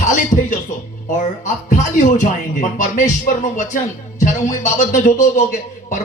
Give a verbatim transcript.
ખાલી થઈ જશો और आप खाली हो जाएंगे. પણ પરમેશ્વરનું વચન જ્યારે હું એ બાબતને જોતો હતો કે